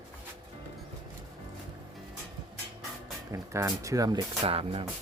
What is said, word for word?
เป็นการเชื่อมเหล็กสามนะครับ